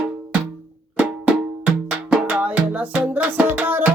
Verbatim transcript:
Rayala Chandrasekhara